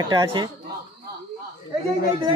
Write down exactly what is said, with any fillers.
একটা আছে।